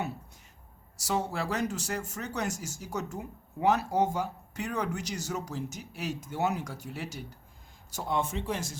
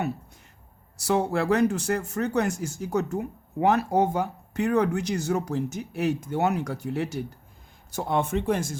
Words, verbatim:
So we are going to say frequency is equal to one over period, which is zero point eight, the one we calculated. So our frequency is